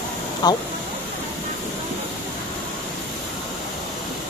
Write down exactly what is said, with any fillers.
เอา